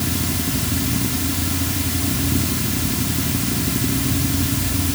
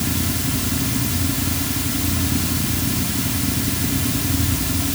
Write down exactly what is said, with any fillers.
(no speech)